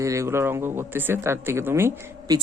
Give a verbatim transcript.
regular অঙ্ক করতেছে তার থেকে তুমি